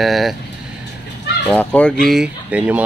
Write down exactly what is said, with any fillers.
mga corgi, then yung mga